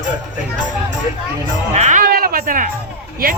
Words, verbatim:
நான் வேலை பார்த்தேன்.